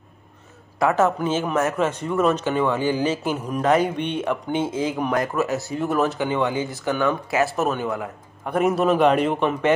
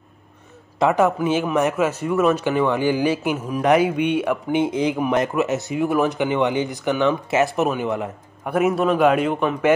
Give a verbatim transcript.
टाटा अपनी एक micro SUV को लॉन्च करने वाली है, लेकिन हुंडई भी अपनी एक माइक्रो एसयूवी को लॉन्च करने वाली है जिसका नाम कैस्पर होने वाला है। अगर इन दोनों गाड़ियों को कंपेयर